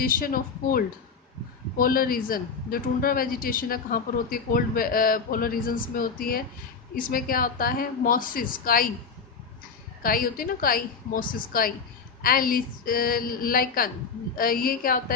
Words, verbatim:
vegetation of cold polar region, जो tundra vegetation है कहाँ पर होती है? कोल्ड पोलर रीजन्स में होती है। इसमें क्या होता है? मॉसिस, काई काई होती है ना, काई, मॉसिस काई, एंड लाइकन, ये क्या होता है?